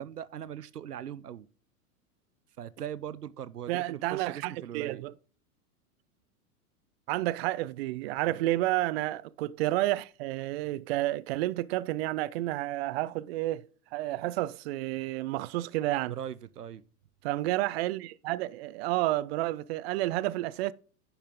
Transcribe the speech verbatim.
ده انا ماليش تقل عليهم قوي، فهتلاقي برضو الكربوهيدرات اللي انت بتخش عندك جسمي حق في في ديت القليل. بقى، عندك حق في دي. عارف ليه بقى؟ انا كنت رايح آه، ك- كلمت الكابتن يعني اكن ه- هاخد ايه ح- حصص آه، مخصوص كده يعني. برايفت، ايوه. فقام جاي راح قال لي هذا اه برايفت، قال لي الهدف الاساسي